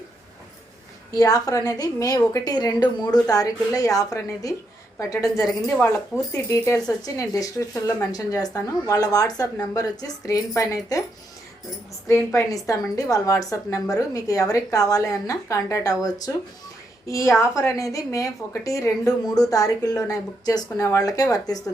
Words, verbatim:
ఈ ఆఫర్ అనేది మే ఒకటి రెండు మూడు తారీఖుల్లో ఈ ఆఫర్ అనేది పెట్టడం జరిగింది. వాళ్ళ పూర్తి డీటెయిల్స్ వచ్చి నేను డిస్క్రిప్షన్లో మెన్షన్ చేస్తాను. వాళ్ళ వాట్సాప్ నెంబర్ వచ్చి స్క్రీన్ పైన అయితే స్క్రీన్ పైన ఇస్తామండి. వాళ్ళ వాట్సాప్ నెంబరు మీకు ఎవరికి కావాలి అన్నా కాంటాక్ట్ అవ్వచ్చు. ఈ ఆఫర్ అనేది మే ఒకటి రెండు మూడు తారీఖుల్లోనే బుక్ చేసుకునే వాళ్ళకే వర్తిస్తుంది.